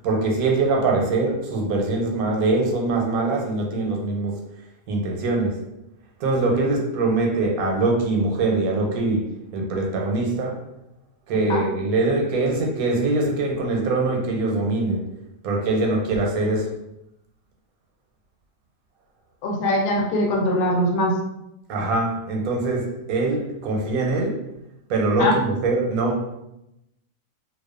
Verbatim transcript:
Porque si él llega a aparecer, sus versiones más de él son más malas y no tienen las mismas intenciones. Entonces lo que él les promete a Loki mujer y a Loki el protagonista, que, ah. le, que, él se, que ellos se queden con el trono y que ellos dominen, porque él ya no quiere hacer eso. O sea, él ya no quiere controlarlos más. Ajá, entonces él confía en él, pero Loki ah. mujer no.